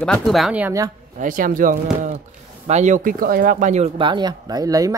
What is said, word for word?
Các bác cứ báo nha em nhé. Đấy, xem giường uh, bao nhiêu kích cỡ cho bác bao nhiêu được cứ báo nha em. Đấy, lấy